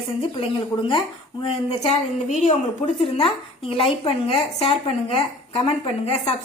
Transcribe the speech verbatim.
செஞ்சு பிள்ளைங்களுக்கு கொடுங்க. உங்க இந்த சேனல் இந்த வீடியோ உங்களுக்கு பிடிச்சிருந்தா நீங்க லைக் பண்ணுங்க, ஷேர் பண்ணுங்க, கமெண்ட் பண்ணுங்க, சப்ஸ்கிரைப்